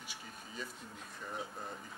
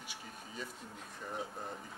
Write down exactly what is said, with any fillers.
jeftinih